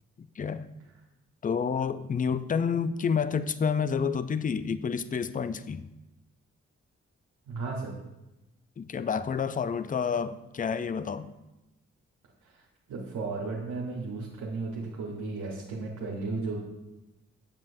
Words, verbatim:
ठीक है। तो न्यूटन की मेथड्स पे हमें जरूरत होती थी इक्वली स्पेस पॉइंट्स की। हाँ सर। ठीक है, बैकवर्ड और फॉरवर्ड का क्या है ये बताओ। जब फॉरवर्ड में हमें यूज़ करनी होती थी कोई भी एस्टिमेट वैल्यू जो